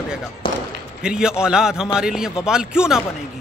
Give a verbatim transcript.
देगा, फिर ये औलाद हमारे लिए वबाल क्यों ना बनेगी।